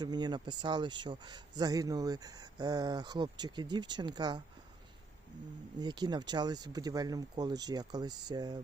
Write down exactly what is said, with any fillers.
Мені написали, що загинули хлопчик і дівчинка, які навчались в будівельному коледжі. Я колись